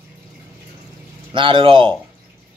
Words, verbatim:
Not at all.